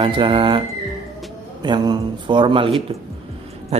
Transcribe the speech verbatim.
celana yang formal gitu. Nah